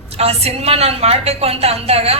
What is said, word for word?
ಆ ಸಿನಿಮಾ ನಾನು ಮಾಡ್ಬೇಕು ಅಂತ ಅಂದಾಗ